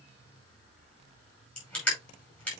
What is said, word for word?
(no speech)